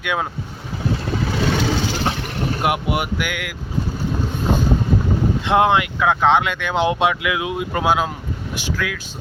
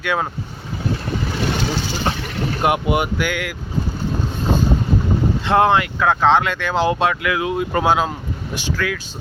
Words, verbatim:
మనం కాకపోతే ఇక్కడ కార్లు అయితే ఏమో అవపడలేదు. ఇప్పుడు మనం స్ట్రీట్స్